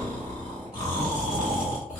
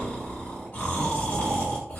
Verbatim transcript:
(no speech)